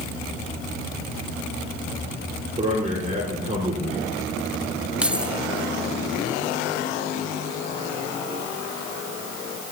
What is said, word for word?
Put on your hat and come with me.